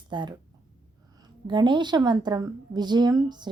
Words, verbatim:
చేస్తారు. గణేష మంత్రం విజయం శ్రీ